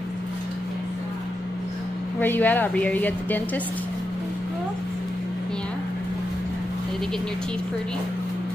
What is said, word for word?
Where are you at, Aubrey? Are you at the dentist? Yeah. Are they getting your teeth pretty?